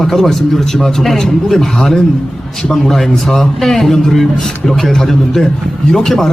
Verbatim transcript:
아까도 말씀드렸지만 정말 네. 전국의 많은 지방 문화 행사 네. 공연들을 이렇게 다녔는데 이렇게 많은